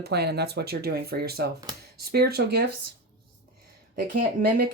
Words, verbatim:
plan, and that's what you're doing for yourself. Spiritual gifts. They can't mimic